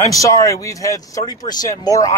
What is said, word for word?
I'm sorry, we've had thirty percent more